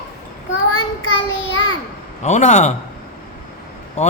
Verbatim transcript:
పవన్ కళ్యాణ్. అవునా?